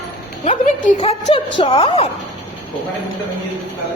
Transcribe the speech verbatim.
না তুমি কি খাচ্ছ? চপ? ওখানে মুখটা ভেঙে দিতে পারে।